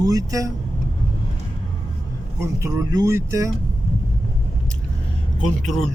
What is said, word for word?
Контролюйте, контролюйте, контролюйте.